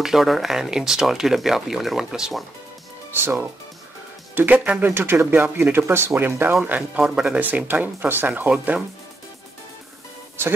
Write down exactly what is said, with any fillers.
bootloader and install T W R P on your OnePlus One. So to get Android into T W R P, you need to press volume down and power button at the same time. Press and hold them.